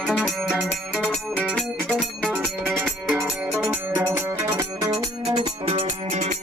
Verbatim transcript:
(no speech)